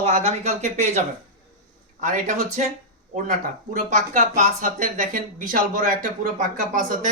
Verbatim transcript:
আগামীকালকে পেয়ে যাবেন। আর এটা হচ্ছে ওড়নাটা পুরো পাক্কা পাঁচ হাতের, দেখেন বিশাল বড় একটা পুরো পাক্কা পাঁচ হাতের